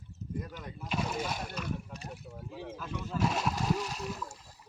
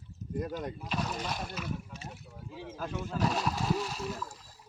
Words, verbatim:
ঠিক আছে